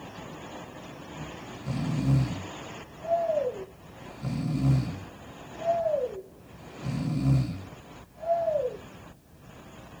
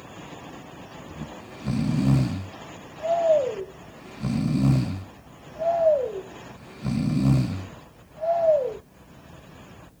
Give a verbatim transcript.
(no speech)